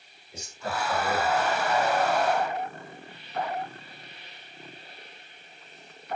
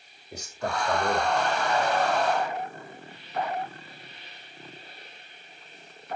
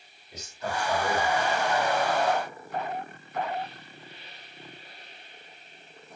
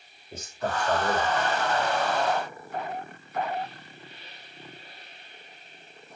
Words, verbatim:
Estafadora.